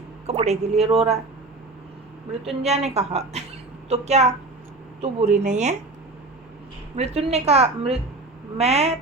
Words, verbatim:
कपड़े के लिए रो रहा है। मृत्युंजय ने कहा, तो क्या तू बुरी नहीं है? मृत्युंजय ने कहा, मैं